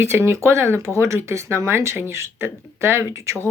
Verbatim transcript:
Ніколи не погоджуйтесь на менше, ніж те, чого